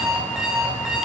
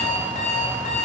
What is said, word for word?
(no speech)